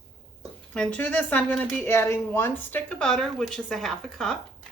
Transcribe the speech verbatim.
And to this, I'm going to be adding one stick of butter, which is a half a cup.